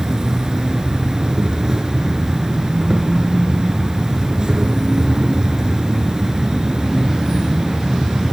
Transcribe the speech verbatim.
(no speech)